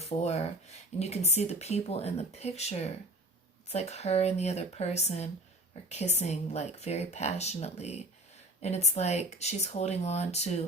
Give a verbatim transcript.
before, and you can see the people in the picture. It's like her and the other person are kissing like very passionately, and it's like she's holding on to